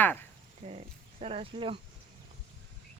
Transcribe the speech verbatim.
સરસ લ્યો